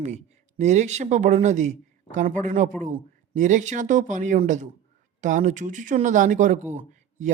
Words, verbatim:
నిరీక్షింపబడినది కనపడినప్పుడు నిరీక్షణతో పని ఉండదు. తాను చూచుచున్న దాని కొరకు